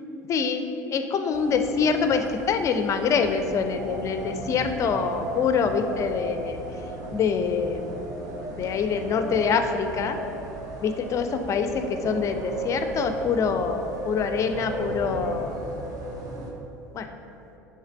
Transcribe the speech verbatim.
Sí, es como un desierto, pues que está en el Magreb, eso, en el, en el desierto puro, viste, de, de, de ahí del norte de África, viste, todos esos países que son del desierto, es puro, puro arena, puro